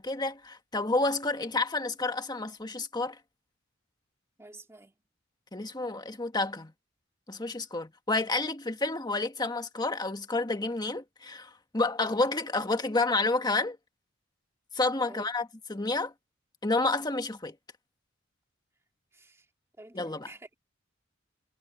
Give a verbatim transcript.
كده. طب هو سكار، انت عارفه ان سكار اصلا ما اسموش سكار؟ هو اسمه ايه؟ كان اسمه اسمه تاكا، ما اسموش سكار. وهيتقال لك في الفيلم هو ليه اتسمى سكار او سكار ده جه منين. بقى اخبط لك اخبط لك بقى معلومه كمان، صدمه كمان قولي. هتتصدميها، ان هما اصلا مش اخوات. طب انت يلا بقى. بتحرقي.